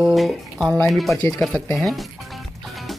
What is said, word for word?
तो ऑनलाइन भी परचेज कर सकते हैं।